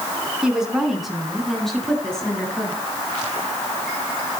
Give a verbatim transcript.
He was writing to me, and she put this under cover.